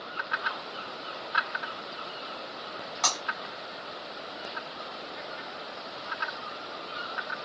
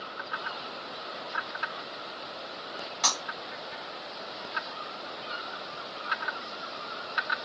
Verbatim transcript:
(no speech)